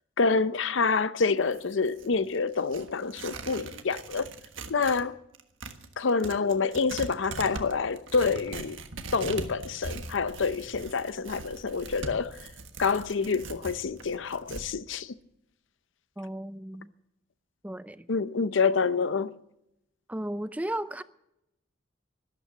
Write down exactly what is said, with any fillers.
跟它这个就是灭绝的动物当初不一样了。那可能我们硬是把它带回来，对于动物本身，还有对于现在的生态本身，我觉得高几率不会是一件好的事情。哦，对，嗯，你觉得呢？呃，我觉得要看